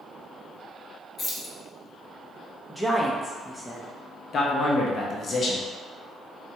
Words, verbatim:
Giants, he said. Doc wondered about the position.